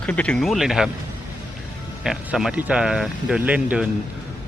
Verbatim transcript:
ขึ้นไปถึงนู่นเลยนะครับเนี่ยสามารถที่จะเดินเล่นเดิน